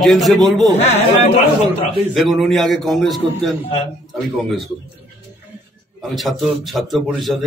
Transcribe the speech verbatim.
ডিটেলসে বলবো। দেখুন, উনি আগে কংগ্রেস করতেন, আমি কংগ্রেস করতাম, আমি ছাত্র ছাত্র পরিষদে